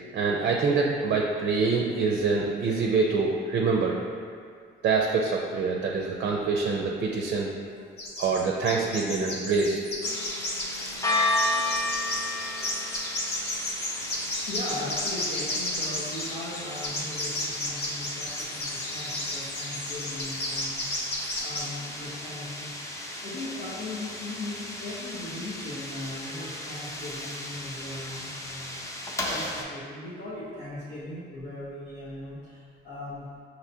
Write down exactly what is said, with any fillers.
And I think that by praying is an easy way to remember the aspects of prayer, that is the confession, the petition, or the thanksgiving and praise. Yeah, absolutely. I think uh, we are uh, you know, recognizing that in the sense of Thanksgiving and um, this kind of thing. I think uh, in, in every religion, uh, there's Thanksgiving, you know, where um, Thanksgiving. We call it Thanksgiving, where we, uh, you know, um,